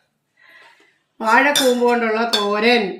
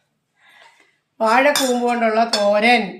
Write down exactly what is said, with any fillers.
വാഴക്കൂമ്പ് കൊണ്ടുള്ള തോരൻ.